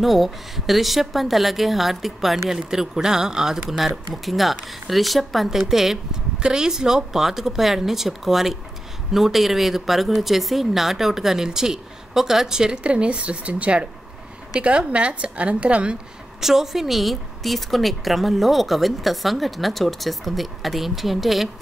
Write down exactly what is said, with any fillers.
ను రిషబ్ పంత్ అలాగే హార్దిక్ పాండ్యా ఇద్దరు కూడా ఆదుకున్నారు. ముఖ్యంగా రిషబ్ పంత్ అయితే క్రీజ్లో పాతుకుపోయాడని చెప్పుకోవాలి. నూట ఇరవై ఐదు పరుగులు చేసి నాట్అవుట్గా నిలిచి ఒక చరిత్రని సృష్టించాడు. ఇక మ్యాచ్ అనంతరం ట్రోఫీని తీసుకునే క్రమంలో ఒక వింత సంఘటన చోటు చేసుకుంది. అదేంటి అంటే